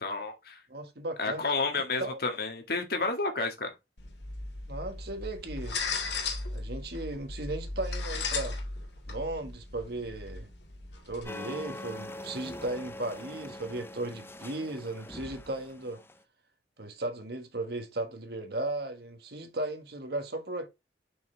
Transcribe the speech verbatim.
Então, Nossa, que a bacana. Colômbia mesmo Então, também. Tem, tem vários locais, cara. ah, você vê que a gente não precisa nem estar indo aí para Londres para ver Torre Eiffel, não precisa estar indo em Paris para ver Torre de Pisa, não precisa estar indo para os Estados Unidos para ver a Estátua da Liberdade, não precisa estar indo para esse lugar só por